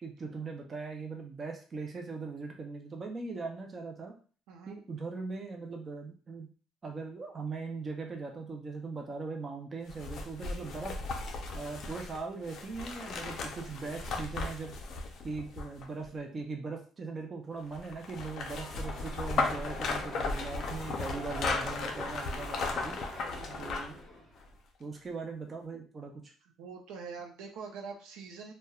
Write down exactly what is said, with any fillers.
कि जो तुमने बताया ये मतलब बेस्ट प्लेसेस है उधर विजिट करने की, तो भाई मैं ये जानना चाह रहा था हाँ कि हाँ। उधर में मतलब अ, अगर मैं इन जगह पे जाता हूँ तो जैसे तुम बता रहे हो भाई माउंटेन्स है उधर, तो उधर मतलब बर्फ अ, पूरे साल रहती है या मतलब कुछ बैच सीजन है जब कि अ, बर्फ रहती है, कि बर्फ जैसे मेरे को थोड़ा मन है ना कि मैं बर्फ तरफ भी थोड़ा इंजॉय करूँ, तो मतलब नॉर्थ में पहली बार जा रहा हूँ, मैं कहना होगा जाना कभी, तो तो उसके बारे में बताओ भाई थोड़ा कुछ। वो तो है यार, देखो अगर आप सीजन